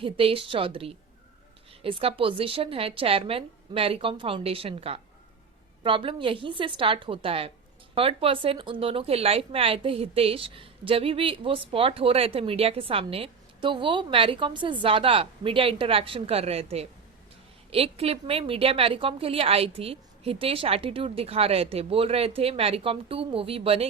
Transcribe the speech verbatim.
हितेश चौधरी। इसका पोजीशन है chairman Mary com foundation का। प्रॉब्लम यहीं से स्टार्ट होता है। थर्ड पर्सन उन दोनों के लाइफ में आए थे हितेश। जब भी वो स्पॉट हो रहे थे मीडिया के सामने तो वो मैरी कॉम से ज्यादा मीडिया इंटरैक्शन कर रहे थे। एक क्लिप में मीडिया मैरी कॉम के लिए आई थी, हितेश एटीट्यूड दिखा रहे थे, बोल रहे थे मैरी कॉम टू मूवी बने